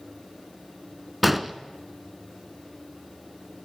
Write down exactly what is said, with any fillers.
(no speech)